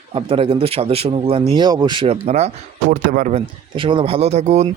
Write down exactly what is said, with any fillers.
আপনারা কিন্তু সাজেশনগুলো নিয়ে অবশ্যই আপনারা পড়তে পারবেন। তো সকলে ভালো থাকুন।